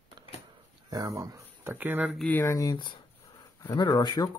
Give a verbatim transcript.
Já mám taky energii na nic. Jdeme do dalšího kola.